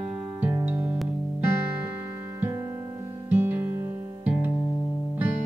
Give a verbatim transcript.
(no speech)